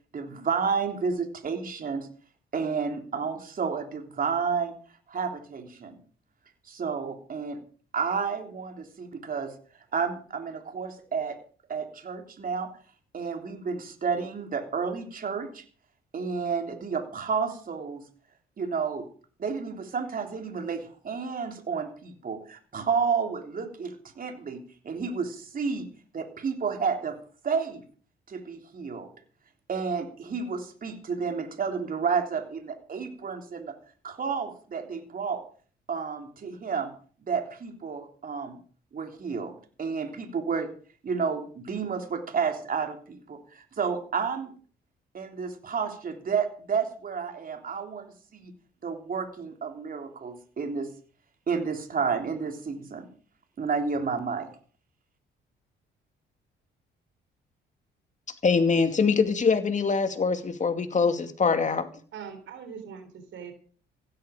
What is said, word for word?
divine visitations and also a divine habitation. So, and I want to see, because I'm I'm in a course at, at church now, and we've been studying the early church and the apostles. You know, they didn't even, sometimes they didn't even lay hands on people. Paul would look intently and he would see that people had the faith to be healed. And he would speak to them and tell them to rise up in the aprons and the cloth that they brought um, to him, that people um, were healed. And people were, you know, demons were cast out of people. So I'm in this posture, that that's where I am. I want to see the working of miracles in this in this time, in this season. And I yield my mic. Amen. Tamika, did you have any last words before we close this part out? Um, I just wanted to say